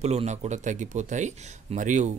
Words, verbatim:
నొప్పులు ఉన్నా కూడా తగ్గిపోతాయి. మరియు